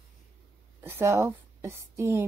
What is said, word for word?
self-esteem